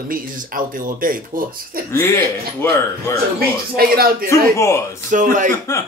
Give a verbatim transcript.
The meat is just out there all day. Pause. Yeah, word, word. So the meat just hanging out there. Super right? Pause. So like.